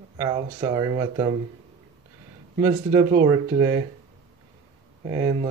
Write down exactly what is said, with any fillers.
Oh, sorry, but um, messed it up at work today, and